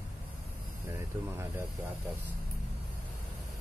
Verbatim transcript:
dan itu menghadap ke atas.